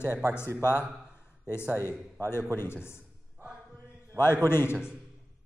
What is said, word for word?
É, participar. É isso aí. Valeu, Corinthians. Vai, Corinthians! Vai, Corinthians!